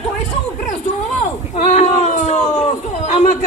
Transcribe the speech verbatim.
Той се образувал. А, ама